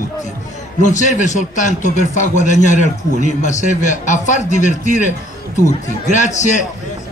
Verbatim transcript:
tutti. Non serve soltanto per far guadagnare alcuni, ma serve a far divertire tutti. Grazie